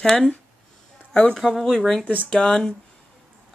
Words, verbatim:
ten. I would probably rank this gun